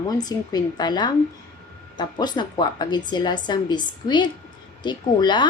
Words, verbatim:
Mon fifty lang. Tapos nagkuha pagid sila sang biskwit. Di kulang.